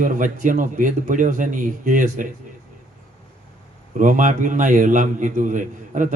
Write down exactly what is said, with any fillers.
વચ્ચેનો ભેદ પડ્યો છે ને એ છે રોમાપીરના એલામ કીધું છે. અરે